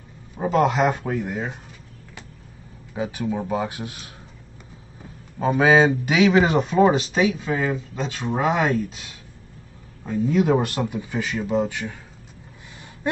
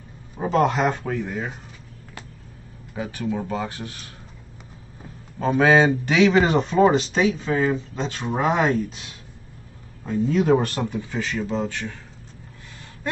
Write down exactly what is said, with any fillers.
We're about halfway there. Got two more boxes. My man David is a Florida State fan. That's right. I knew there was something fishy about you.